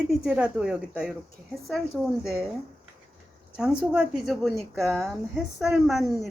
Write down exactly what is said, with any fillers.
이제라도 여기다 이렇게 햇살 좋은데 장소가 비좁으니까 햇살만